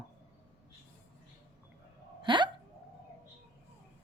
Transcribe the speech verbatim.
He?